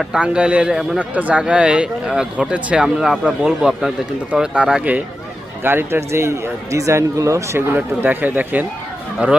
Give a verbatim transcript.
টাঙ্গাইলের এমন একটা জায়গায় ঘটেছে, আমরা আমরা বলবো আপনাদের, কিন্তু তবে তার আগে গাড়িটার যেই ডিজাইনগুলো সেগুলো একটু দেখায় দেখেন।